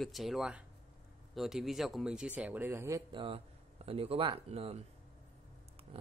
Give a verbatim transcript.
việc cháy loa. Rồi thì video của mình chia sẻ ở đây là hết. uh, Nếu các bạn uh,